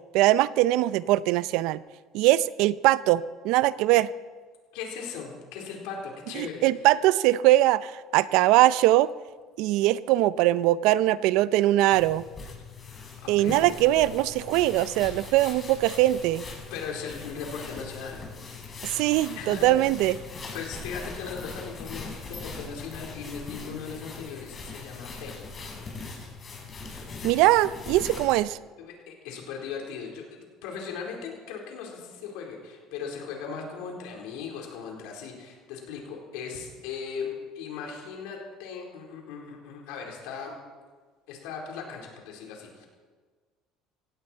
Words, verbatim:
pero además tenemos deporte nacional y es el pato, nada que ver. ¿Qué es eso? ¿Qué es el pato? Qué chévere. El pato se juega a caballo y es como para embocar una pelota en un aro. Eh, nada que ver, no se juega, o sea, lo juega muy poca gente. Pero es el deporte nacional. Sí, totalmente. Pues fíjate que la verdad mirá, ¿y eso cómo es? Es súper divertido. Yo, profesionalmente creo que no sé si se juegue, pero se juega más como entre amigos, como entre así. Te explico. Es, eh, imagínate, mm, mm, mm, a ver, está, está pues la cancha, por decirlo así.